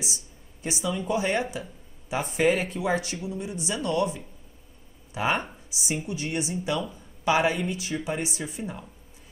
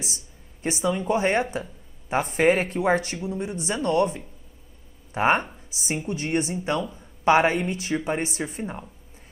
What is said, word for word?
Questão incorreta, tá? Fere aqui o artigo número dezenove, tá? Cinco dias, então, para emitir parecer final.